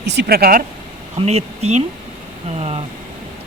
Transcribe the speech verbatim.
इसी प्रकार हमने ये तीन